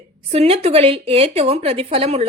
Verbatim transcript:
സുന്നത്തുകളിൽ ഏറ്റവും പ്രതിഫലമുള്ളത്.